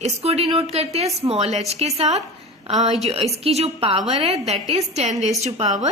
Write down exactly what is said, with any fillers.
इसको डिनोट करते हैं स्मॉल h के साथ। uh, इसकी जो पावर है that is ten raise to power